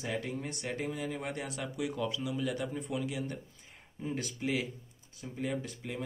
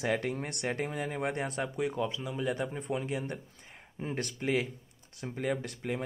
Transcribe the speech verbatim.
Setting में setting में जाने के बाद यहाँ से आपको एक ऑप्शन तो मिल जाता है अपने फ़ोन के अंदर डिस्प्ले। सिंपली आप डिस्प्ले में